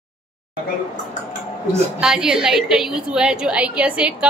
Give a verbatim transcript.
आज ये लाइट का यूज हुआ है जो आइकिया से